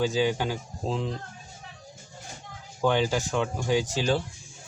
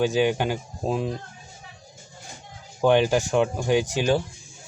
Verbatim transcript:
যে এখানে কোন কয়েলটা শর্ট হয়েছিল।